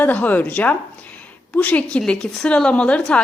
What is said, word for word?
daha öreceğim. Bu şekildeki sıralamaları takip